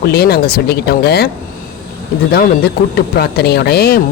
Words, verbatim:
குள்ளே நாங்கள் சொல்லிக்கிட்டோங்க. இதுதான் வந்து கூட்டு பிரார்த்தனையோட